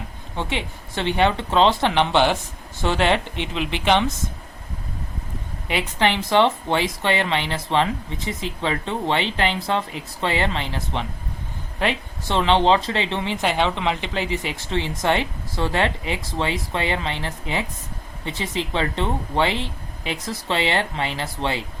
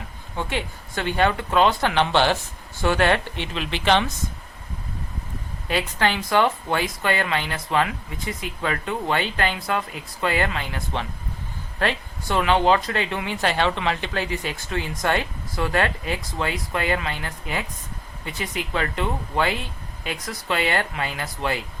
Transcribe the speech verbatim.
Okay, so we have to cross the numbers so that it will becomes x times of y square minus one, which is equal to y times of x square minus one, right? So now what should I do means I have to multiply this x two inside, so that x y square minus x, which is equal to y x square minus y.